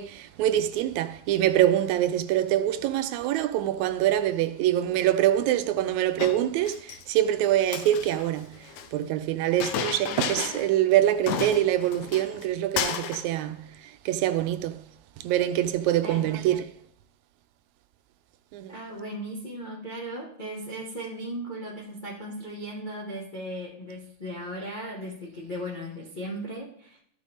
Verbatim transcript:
muy distinta. Y me pregunta a veces, ¿pero te gusto más ahora o como cuando era bebé? Y digo, me lo preguntes esto, cuando me lo preguntes, siempre te voy a decir que ahora. Porque al final es, no sé, es el verla crecer y la evolución, que es lo que hace que sea, que sea bonito. Ver en quién se puede convertir. Ah, buenísimo, claro. Es, es el vínculo que se está construyendo desde, desde ahora, desde que, de, bueno, desde siempre.